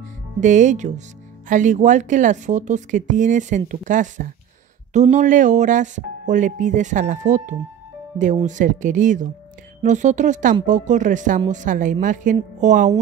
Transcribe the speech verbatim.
de ellos, al igual que las fotos que tienes en tu casa. Tú no le oras o le pides a la foto de un ser querido. Nosotros tampoco rezamos a la imagen o a un